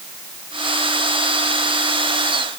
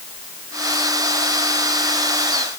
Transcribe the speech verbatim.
(no speech)